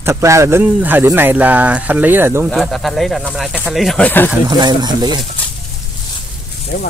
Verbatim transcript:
Thật ra là đến thời điểm này là thanh lý rồi đúng không chú? Thanh lý rồi, năm nay chắc thanh lý rồi. Năm nay thanh lý rồi. Nếu mà